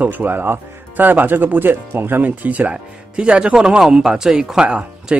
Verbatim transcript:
露出来了啊。再来把这个部件往上面提起来，提起来之后的话，我们把这一块啊，这